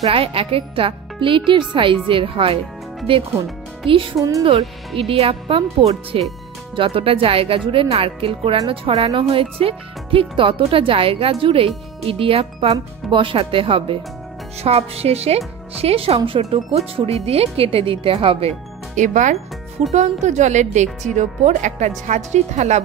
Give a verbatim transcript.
প্রায় এক একটা প্লেটের সাইজের হয়। দেখুন কি সুন্দর ইডিয়াপ্পাম পড়ছে। যতটা জায়গা জুড়ে নারকেল কোড়ানো ছড়ানো হয়েছে ঠিক ততটা জায়গা জুড়েই ইডিয়াপ্পাম বসাতে হবে। সব শেষে শেষ অংশটুকু ছুরি দিয়ে কেটে দিতে হবে। এবার ফুটন্ত জলের ডেকচির ওপর একটা ঝাঁঝরি থালা